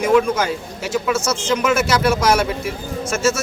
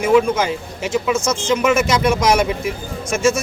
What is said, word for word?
निवडणूक आहे याचे पडसाद शंभर टक्के आपल्याला पाहायला भेटतील. सध्याचं